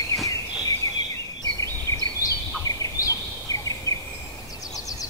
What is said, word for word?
(no speech)